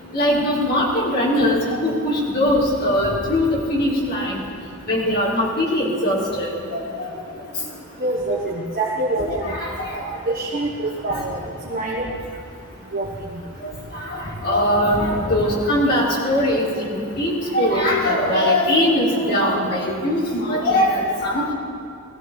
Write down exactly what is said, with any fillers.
Like those mountain runners who push those uh, through the finish line when they are completely exhausted. Yes, that's exactly what you mean. The sheer willpower, it's mind walking. Um, those comeback stories in team sports where a team is down by a huge margin at some